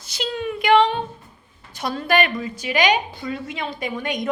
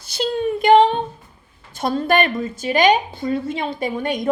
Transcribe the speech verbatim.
신경 전달 물질의 불균형 때문에 이런